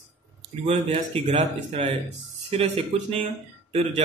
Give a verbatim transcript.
tubewell व्यास की graph इस तरह है, सिरे से कुछ नहीं है, फिर